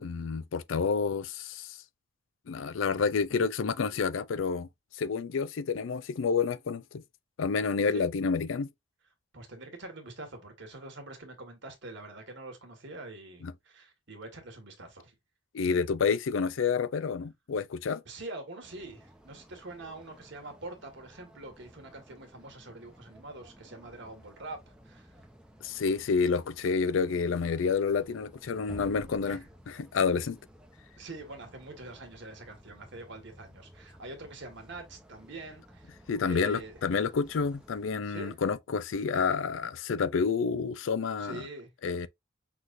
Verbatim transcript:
Mm, portavoz. No, la verdad que creo que son más conocidos acá, pero según yo sí tenemos así como buenos exponentes, al menos a nivel latinoamericano. Pues tendré que echarle un vistazo, porque esos dos nombres que me comentaste, la verdad que no los conocía y, ¿No? y voy a echarles un vistazo. ¿Y de tu país si conoces a rapero o no? ¿O has escuchado? Sí, algunos sí. No sé si te suena uno que se llama Porta, por ejemplo, que hizo una canción muy famosa sobre dibujos animados que se llama Dragon Ball Rap. Sí, sí, lo escuché. Yo creo que la mayoría de los latinos lo escucharon al menos cuando eran adolescentes. Sí, bueno, hace muchos años era esa canción, hace igual diez años. Hay otro que se llama Natch también. Sí, también lo, Eh, también lo escucho. También sí, conozco así a Z P U, Soma, sí. eh,